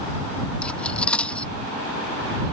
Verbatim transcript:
(no speech)